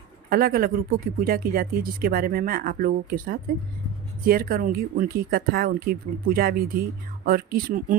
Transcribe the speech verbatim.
अलग अलग रूपों की पूजा की जाती है, जिसके बारे में मैं आप लोगों के साथ शेयर करूंगी। उनकी कथा, उनकी पूजा विधि और किस